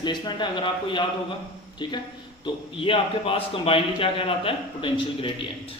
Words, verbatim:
Displacement है, अगर आपको याद होगा, ठीक है। तो ये आपके पास कंबाइनली क्या कहलाता है, पोटेंशियल ग्रेडियंट।